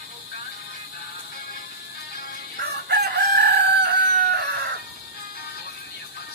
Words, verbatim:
(no speech)